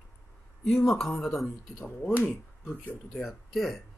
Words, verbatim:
いうまあ考え方に行ってたところに仏教と出会って、